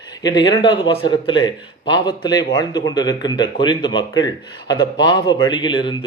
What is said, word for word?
இந்த இரண்டாவது வாசகத்திலே பாவத்திலே வாழ்ந்து கொண்டிருக்கின்ற கொரிந்து மக்கள் அந்த பாவ வழியில் இருந்து